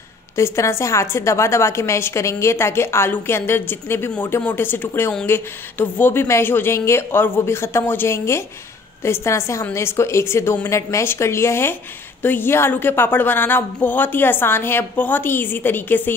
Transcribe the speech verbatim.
तो इस तरह से हाथ से दबा दबा के मैश करेंगे ताकि आलू के अंदर जितने भी मोटे मोटे से टुकड़े होंगे तो वो भी मैश हो जाएंगे और वो भी ख़त्म हो जाएंगे। तो इस तरह से हमने इसको एक से दो मिनट मैश कर लिया है। तो ये आलू के पापड़ बनाना बहुत ही आसान है, बहुत ही ईजी तरीके से